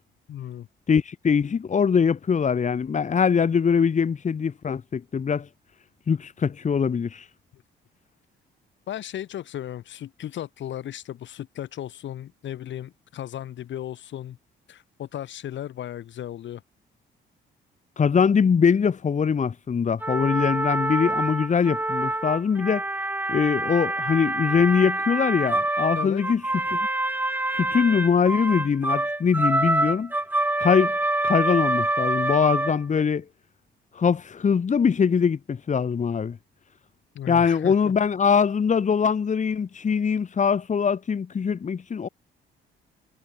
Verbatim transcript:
Hmm. Değişik değişik orada yapıyorlar yani. Ben, her yerde görebileceğim bir şey değil Fransız ekleri. Biraz lüks kaçıyor olabilir. Ben şeyi çok seviyorum. Sütlü tatlılar işte bu sütlaç olsun ne bileyim kazandibi olsun. O tarz şeyler baya güzel oluyor. Kazandibi benim de favorim aslında. Favorilerimden biri ama güzel yapılması lazım. Bir de e, o hani üzerini yakıyorlar ya Evet. altındaki sütün sütün mü muhallebi mi diyeyim artık ne diyeyim bilmiyorum. Kay, kaygan olması lazım. Boğazdan böyle hafif hızlı bir şekilde gitmesi lazım abi. Yani onu ben ağzımda dolandırayım, çiğneyim, sağa sola atayım, küçültmek için